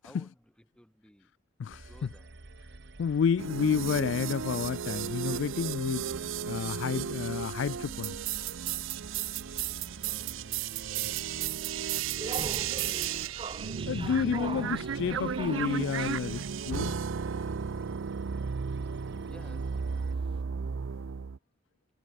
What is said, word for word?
How would it would be go then? We we were ahead of our time, innovating with uh, hyd- uh, hydroponics. Uh, do you remember the stray puppy we are uh, rescued? Yes,